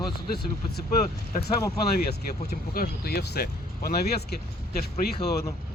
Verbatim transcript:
От сюди собі поцепили, так само по нав'язки, я потім покажу, то є все. По нав'язки теж проїхали,